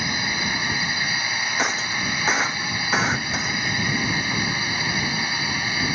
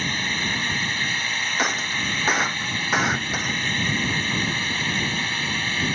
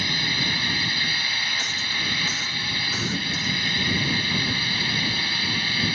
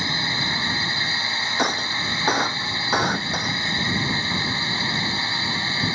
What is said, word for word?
(no speech)